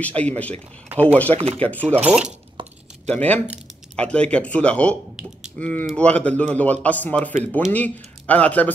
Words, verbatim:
مفيش اي مشاكل. هو شكل الكبسوله اهو تمام، هتلاقي كبسوله اهو واخده اللون اللي هو الاسمر في البني. انا هتلاقي